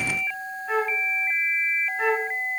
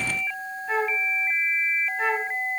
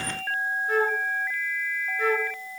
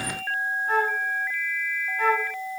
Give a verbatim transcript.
(no speech)